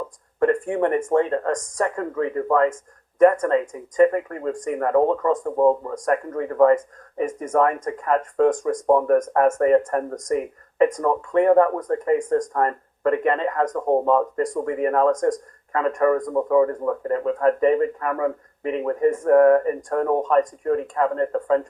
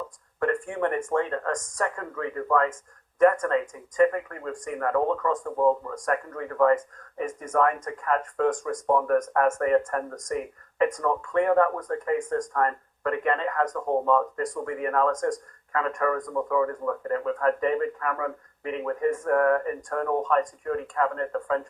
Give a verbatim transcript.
but a few minutes later, a secondary device detonating. Typically, we've seen that all across the world where a secondary device is designed to catch first responders as they attend the scene. It's not clear that was the case this time, but again, it has the hallmarks. This will be the analysis counterterrorism authorities look at it. We've had David Cameron meeting with his uh, internal high security cabinet, the French